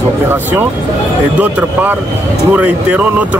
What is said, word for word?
opérations. Et d'autre part, nous réitérons notre